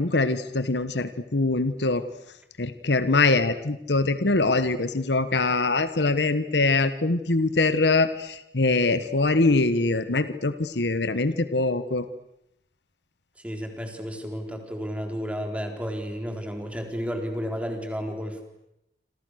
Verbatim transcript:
comunque l'ha vissuta fino a un certo punto, perché ormai è tutto tecnologico, si gioca solamente al computer e fuori ormai purtroppo si vive veramente poco. Sì, si è perso questo contatto con la natura, vabbè, poi noi facciamo, cioè ti ricordi pure magari giocavamo col